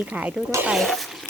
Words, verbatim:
ขายทั่วๆไป